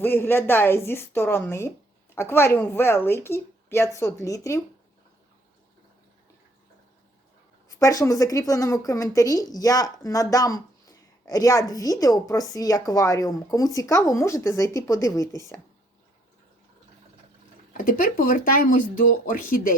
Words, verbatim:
виглядає зі сторони. Акваріум великий, п'ятсот літрів. В першому закріпленому коментарі я надам ряд відео про свій акваріум. Кому цікаво, можете зайти подивитися. А тепер повертаємось до орхідей.